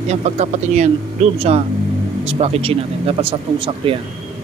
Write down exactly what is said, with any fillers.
Yan, pagtapatin nyo yan doon sa sprocket chain natin. Dapat saktong sakto yan.